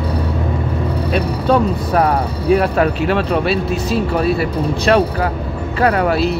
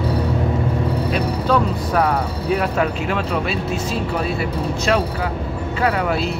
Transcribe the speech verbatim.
Entonces llega hasta el kilómetro veinticinco, dice Punchauca, Carabalí.